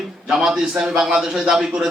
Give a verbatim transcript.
জামাতে ইসলামী বাংলাদেশে দাবি করে